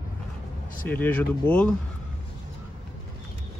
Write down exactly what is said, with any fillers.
Cereja do bolo.